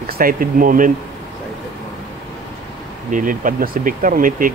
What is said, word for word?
Excited moment. Excited moment. Lilipad na si Victor, may,